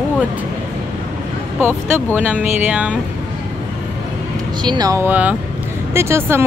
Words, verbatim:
Gut. Poftă bună, Miriam. Și nouă. Deci o să